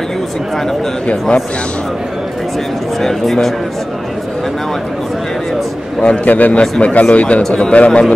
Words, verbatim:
Using kind of the, the maps. And now I think on edits. Αν και δεν έχουμε καλό ίντερνετ εδώ πέρα, μάλλον